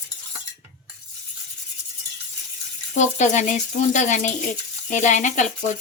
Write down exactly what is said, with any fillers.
ఫోక్తో కానీ స్పూన్తో కానీ ఎలా అయినా కలుపుకోవచ్చు.